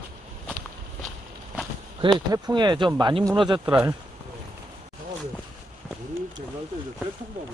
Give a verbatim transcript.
그래, 태풍에 좀 많이 무너졌더라.